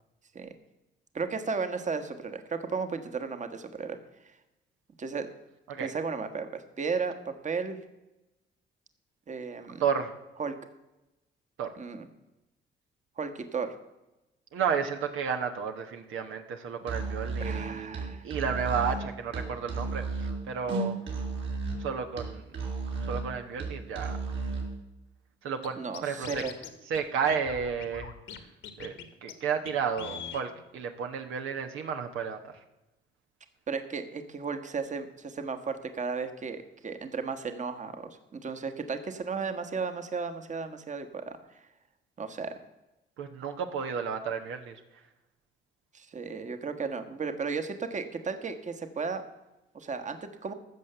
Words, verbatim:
Sí. Creo que está buena esta de superhéroes. Creo que podemos intentar una más de superhéroes. Entonces, Ok, pensé en una más. Vea, pues, piedra, papel, em, Thor, Hulk. Thor. Mm, Hulk y Thor. No, yo siento que gana Thor definitivamente, solo con el Mjolnir y, y la nueva hacha, que no recuerdo el nombre, pero solo con, solo con el Mjolnir ya se lo pone. No, Por ejemplo, se, se, se cae, eh, que queda tirado Hulk y le pone el Mjolnir encima, no se puede levantar. pero es que, es que Hulk se hace, se hace más fuerte cada vez que, que entre más se enoja. O sea, entonces, ¿qué tal que se enoja demasiado, demasiado, demasiado, demasiado y pueda, no sé. Pues nunca ha podido levantar el Mjolnir. Sí, yo creo que no. Pero, pero yo siento que, ¿qué tal que, que se pueda, o sea, antes, ¿cómo?